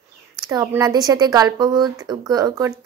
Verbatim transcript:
তো আপনাদের সাথে গল্প করতে